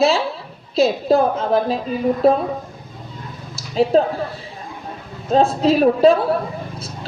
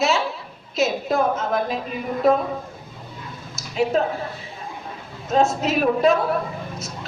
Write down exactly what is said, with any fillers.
keto awarna ilutong itu terus ilutong